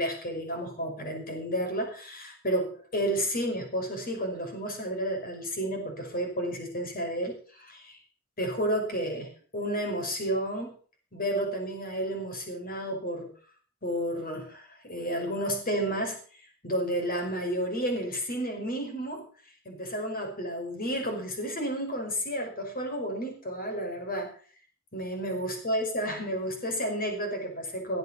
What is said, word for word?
que digamos como para entenderla, pero él sí, mi esposo sí, cuando lo fuimos a ver al cine, porque fue por insistencia de él, te juro que una emoción, verlo también a él emocionado por, por eh, algunos temas, donde la mayoría en el cine mismo empezaron a aplaudir, como si estuviesen en un concierto, fue algo bonito, ¿ah? La verdad, me, me gustó esa, me gustó esa anécdota que pasé con